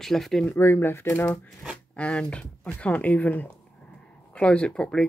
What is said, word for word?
left in room left in her, and I can't even close it properly